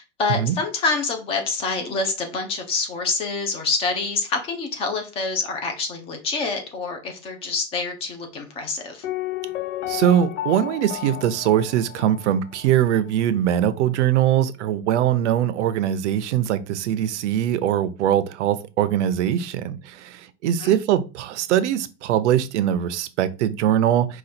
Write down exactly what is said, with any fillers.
but Hmm. sometimes a website lists a bunch of sources or studies. How can you tell if those are actually legit or if they're just there to look impressive? So, one way to see if the sources come from peer reviewed medical journals or well known organizations like the C D C or World Health Organization is Mhm. if a p- study is published in a respected journal